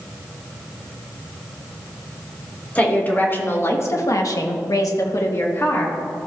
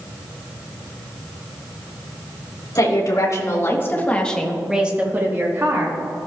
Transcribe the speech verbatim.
Set your directional lights to flashing, raise the hood of your car,